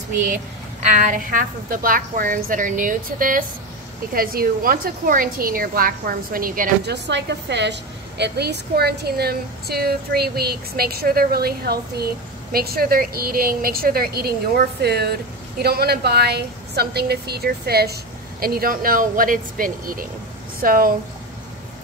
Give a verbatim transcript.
We add half of the blackworms that are new to this, because you want to quarantine your blackworms when you get them, just like a fish. At least quarantine them two, three weeks. Make sure they're really healthy. Make sure they're eating. Make sure they're eating your food. You don't want to buy something to feed your fish and you don't know what it's been eating. So